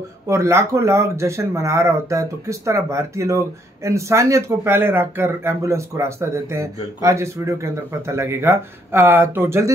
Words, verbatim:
और लाखों लोग जश्न मना रहा होता है, तो किस तरह भारतीय लोग इंसानियत को पहले रखकर एम्बुलेंस को रास्ता देते हैं, आज इस वीडियो के अंदर पता लगेगा। आ, तो जल्दी